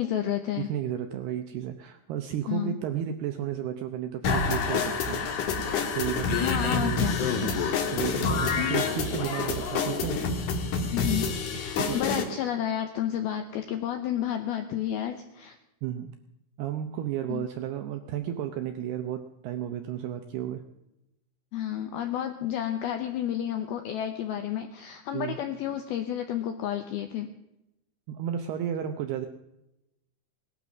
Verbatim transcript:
ज़रूरत है। सीखने की ज़रूरत है, वही चीज़ है। और सीखोगे हाँ। तभी रिप्लेस होने से बचोगे, नहीं तो फिर रिप्लेस हो जाओगे। हाँ, बड़ा अच्छा लगा यार तुमसे बात करके, बहुत दिन बाद बात हुई आज। हम्म, हमको भी यार बहुत अच्छा लगा, और थैंक यू कॉल करने के लिए यार, बहुत टाइम हो गया तुमसे बात किए हुए। हाँ, और बहुत जानकारी भी मिली हमको एआई के बारे में। हम बड़े हम्म, कंफ्यूज थे, इसीलिए तुमको कॉल किए थे। मतलब सॉरी अगर हमको ज़्यादा